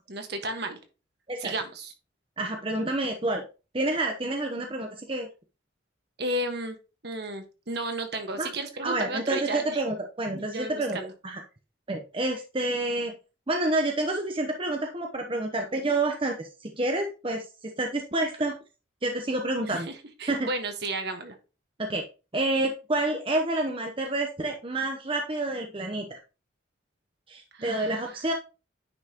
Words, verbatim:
no estoy tan mal. Exacto. Sigamos. Ajá, pregúntame tú algo. ¿Tienes, ¿Tienes alguna pregunta así que...? Eh, mm, no, no tengo. ¿No? Si quieres preguntarme ah, bueno, entonces yo te pregunto. Bueno, entonces yo, yo te buscando. pregunto. Ajá. Bueno, este... Bueno, no, yo tengo suficientes preguntas como para preguntarte yo bastantes. Si quieres, pues, si estás dispuesta, yo te sigo preguntando. Bueno, sí, hagámoslo. Ok. Eh, ¿Cuál es el animal terrestre más rápido del planeta? Te doy las opciones.